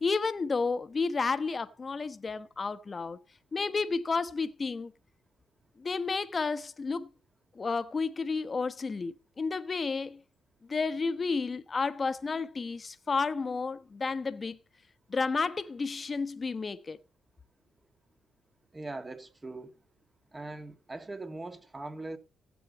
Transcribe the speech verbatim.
even though we rarely acknowledge them out loud. Maybe because we think they make us look uh, quirky or silly. In the way, they reveal our personalities far more than the big dramatic decisions we make it. Yeah, that's true. And actually, the most harmless